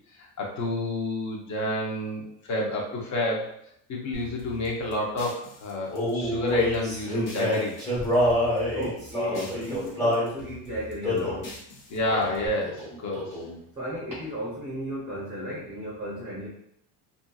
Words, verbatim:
up to Jan, Feb, up to Feb, people used to make a lot of uh, sugar items Always using jaggery. intact and bright, Okay, so sign of you life. also eat jaggery a lot. Da-dum, Yeah, yes, of da-dum, course. da-dum. So I mean, it is also in your culture, right? In your culture, and